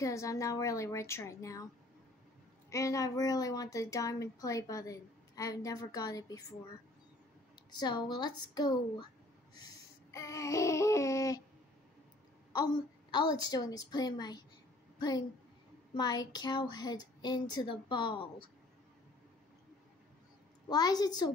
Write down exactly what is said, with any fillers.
because I'm not really rich right now. And I really want the diamond play button. I've never got it before. So let's go. Uh, um, all it's doing is putting my putting my cow head into the ball. Why is it so